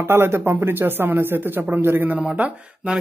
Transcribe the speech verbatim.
పట్టాలు అయితే పంపిణీ చేస్తామనేసి అయితే చెప్పడం జరిగిందనమాట. దానికి